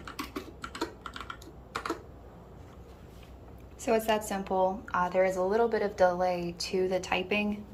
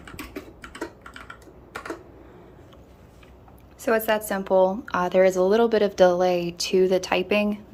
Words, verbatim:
So it's that simple. Uh, there is a little bit of delay to the typing.